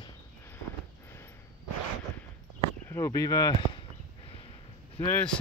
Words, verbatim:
Hello beaver. This